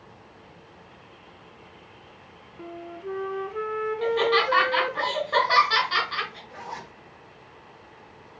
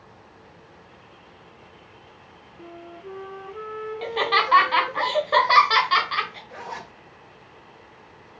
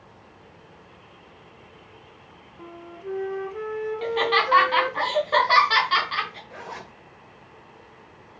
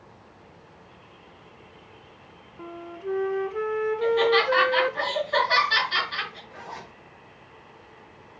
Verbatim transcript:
(no speech)